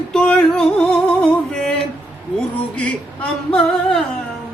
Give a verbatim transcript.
தொழுவேன் உருகி அம்மா